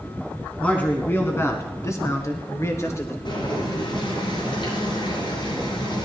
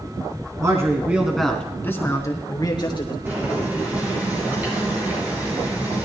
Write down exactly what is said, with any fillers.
Marjorie wheeled about, dismounted, and readjusted the...